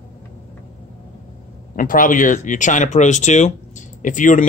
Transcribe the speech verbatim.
and probably your, your China Pros too, if you were to